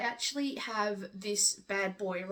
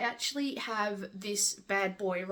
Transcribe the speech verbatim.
actually have this bad boy